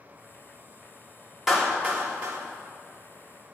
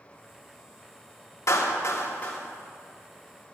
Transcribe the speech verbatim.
(no speech)